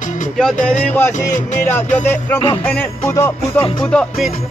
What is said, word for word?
Yo te digo así, mira, yo te rompo en el puto, puto, puto beat.